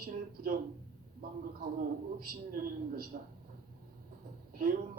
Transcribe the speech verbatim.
실부정 망극하고 업신여기는 것이다. 배움